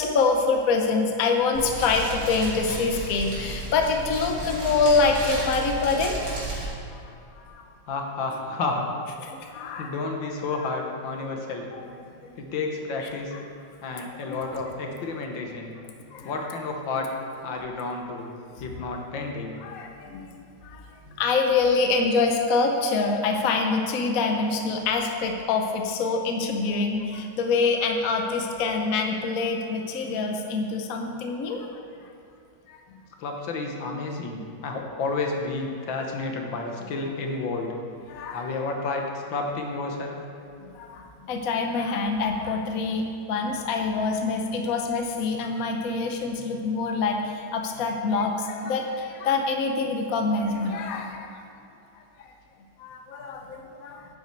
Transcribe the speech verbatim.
Powerful presence. I once tried to paint a seascape, but it looked more like a muddy puddle. Ha ha ha. Don't be so hard on yourself. It takes practice and a lot of experimentation. What kind of art are you drawn to, if not painting? I really enjoy sculpture. I find the three dimensional aspect of it so intriguing. The way an artist can manipulate materials into something new. Sculpture is amazing. I have always been fascinated by the skill involved. Have you ever tried sculpting yourself? I tried my hand at pottery once. I was mess- it was messy, and my creations looked more like abstract blocks that, than anything recognizable.